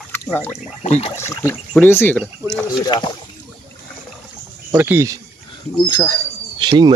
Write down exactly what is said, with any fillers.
পুড়ে গেছে কি করে ওটা কি শিং